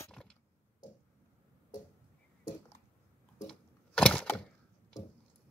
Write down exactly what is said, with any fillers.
(no speech)